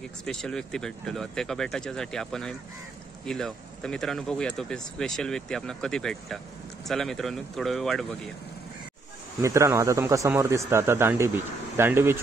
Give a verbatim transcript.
एक स्पेशल व्यक्ती भेटलेलो त्या भेटाच्यासाठी आपण इलो. तर मित्रांनो बघूया तो स्पेशल व्यक्ती आपण कधी भेटता. चला मित्रांनो थोडा वेळ वाट बघूया. मित्रांनो आता तुमका समोर दिसता आता दांडी बीच. दांडी बीच